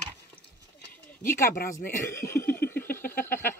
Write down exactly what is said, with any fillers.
Дикообразные.